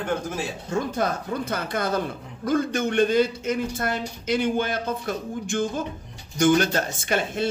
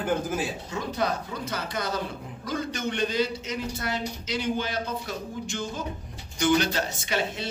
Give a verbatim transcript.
runta runta ka hadalno dhul dawladeed anytime anywhere qofka uu joogo dawladda iskala